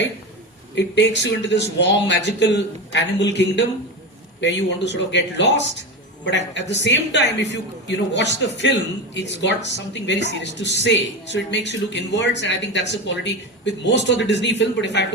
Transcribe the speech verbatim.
right? It takes you into this warm, magical animal kingdom where you want to sort of get lost. But at, at the same time, if you you know watch the film, it's got something very serious to say. So it makes you look inwards, and I think that's the quality with most of the Disney films. But if I have to